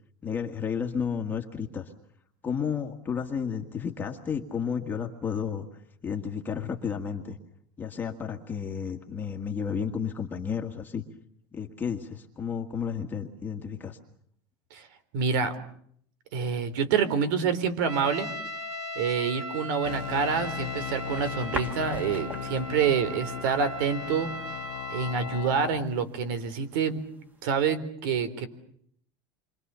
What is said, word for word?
neg- reglas no, no escritas. ¿Cómo tú las identificaste y cómo yo las puedo identificar rápidamente? Ya sea para que me, me lleve bien con mis compañeros, así. Eh, ¿qué dices? ¿Cómo, cómo las inte- identificaste? Mira, eh, yo te recomiendo ser siempre amable, eh, ir con una buena cara, siempre estar con una sonrisa, eh, siempre estar atento en ayudar en lo que necesite. Sabe que, que